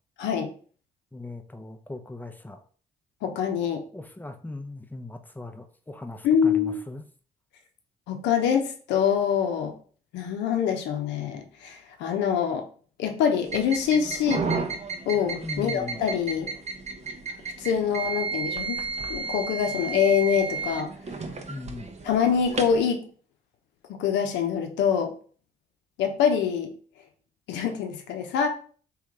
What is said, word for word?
はい。えっと、航空会社、他に、おす、あ、うん、にまつわるお話うとかあります？ん他ですと、なんでしょうね。あの、やっぱり エルシーシー を、に乗ったり、普通の、なんて言うんでしょう、航空会社の エーエヌエー とか、うん、たまにこう、いい航空会社に乗ると、やっぱり、なんて言うんですかね、サ